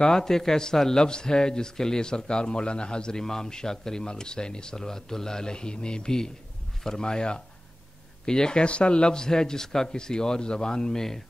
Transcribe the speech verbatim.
क़ात एक ऐसा लफ्ज़ है जिसके लिए सरकार मौलाना हज़रत इमाम शाह करीम अल हुसैनी सल्लल्लाहु अलैहि ने भी फरमाया कि यह एक ऐसा लफ्ज़ है जिसका किसी और ज़बान में